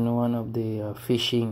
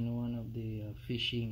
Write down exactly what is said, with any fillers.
one of the uh, fishing